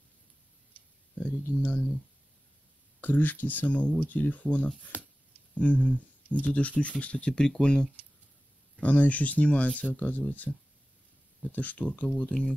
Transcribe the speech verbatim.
Оригинальные крышки самого телефона. Угу. Вот эта штучка, кстати, прикольно. Она еще снимается, оказывается. Эта шторка, вот у нее